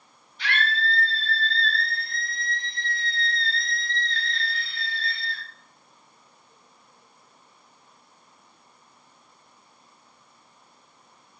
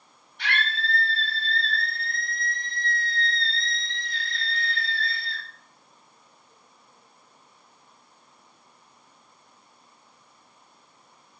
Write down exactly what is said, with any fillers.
(no speech)